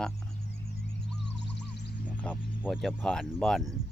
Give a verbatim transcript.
นะครับพอจะผ่านบ้าน